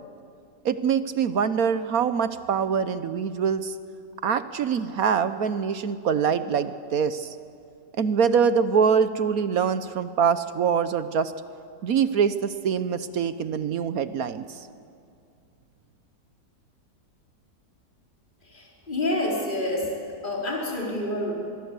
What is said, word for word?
It makes me wonder how much power individuals actually have when nations collide like this, and whether the world truly learns from past wars or just rephrase the same mistake in the new headlines. Yes, yes, uh, absolutely. You're